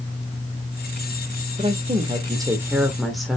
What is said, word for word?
But I think I can take care of myself.